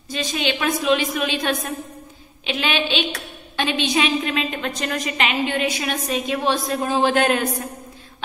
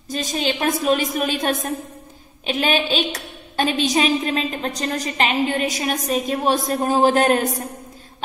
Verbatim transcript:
જે છે એ પણ સ્લોલી સ્લોલી થશે. એટલે એક અને બીજા ઇન્ક્રીમેન્ટ વચ્ચેનો જે ટાઈમ ડ્યુરેશન હશે કેવો હશે, ઘણો વધારે હશે.